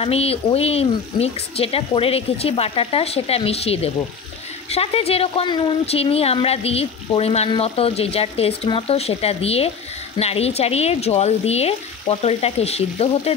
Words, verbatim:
আমি ওই মিক্স যেটা করে রেখেছি বাটাটা সেটা মিশিয়ে দেব। সাথে যেরকম নুন চিনি আমরা দিই পরিমাণ মতো, যে যার টেস্ট মতো সেটা দিয়ে নাড়িয়ে চাড়িয়ে জল দিয়ে পটলটাকে সিদ্ধ হতে